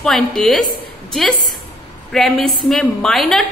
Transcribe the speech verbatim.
point is जिस premise में minor